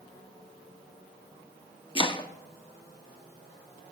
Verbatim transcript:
(no speech)